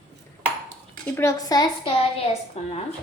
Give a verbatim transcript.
ఇప్పుడు ఒకసారి స్టర్ చేసుకుందాం.